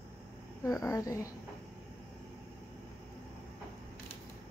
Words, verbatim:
Where are they?